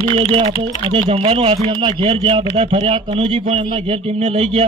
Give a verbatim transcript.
જે આજે જમવાનું આપ્યું એમના ઘેર જે આ બધા ફર્યા, કનુજી પણ એમના ઘેર ટીમને લઈ ગયા.